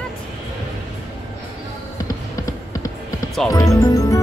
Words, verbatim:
It's all random.